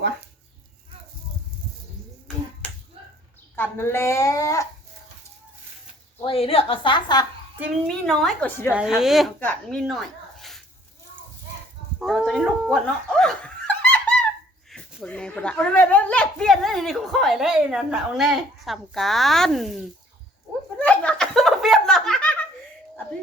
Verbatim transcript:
วะกันนั่นแหละโอ้ยเลือกเอาซะซะที่มันมีน้อยก็สิเลือกเอากันมีน้อยแต่ตัวนี้ลูกกวนเนาะคนแม่คนละคนแม่เล็กเปลี่ยนเลยนี่เขาข่อยเลยนั่นน่ะเอาแน่สำคัญอุ้ยเป็นไรนะเปลี่ยนนะ